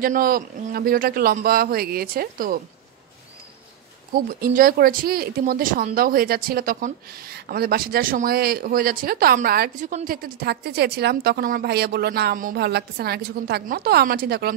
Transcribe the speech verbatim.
যেন ভিডিওটা একটু লম্বা হয়ে গিয়েছে। তো খুব এনজয় করেছি। ইতিমধ্যে সন্ধ্যাও হয়ে যাচ্ছিল, তখন আমাদের বাসা যাওয়ার সময় হয়ে যাচ্ছিল। তো আমরা আর কিছুক্ষণ থাকতে থাকতে চেয়েছিলাম, তখন আমার ভাইয়া বললো না আম্মু ভালো লাগতেছে না, আর কিছুক্ষণ থাকবো না। তো আমরা চিন্তা করলাম